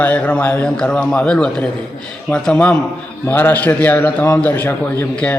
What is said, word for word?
કાર્યક્રમ આયોજન કરવામાં આવેલું અત્રેથી એમાં તમામ મહારાષ્ટ્રથી આવેલા તમામ દર્શકો જેમ કે